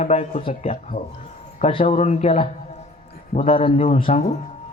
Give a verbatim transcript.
बायकोचा त्याग कशावरून केला उदाहरण देऊन सांगू.